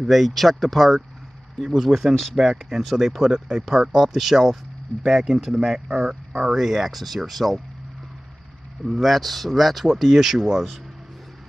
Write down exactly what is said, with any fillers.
they checked the part, it was within spec, and so they put a part off the shelf back into the R A axis here. So that's that's what the issue was.